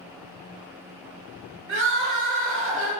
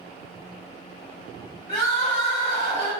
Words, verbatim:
(no speech)